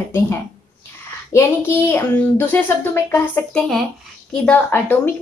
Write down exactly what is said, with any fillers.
कहते हैं। यानी कि दूसरे शब्दों में कह सकते हैं कि द एटॉमिक